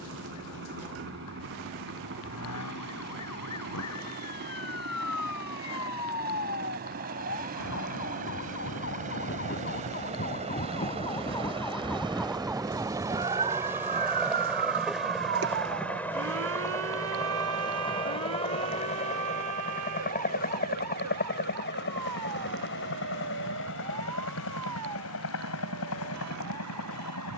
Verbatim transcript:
(no speech)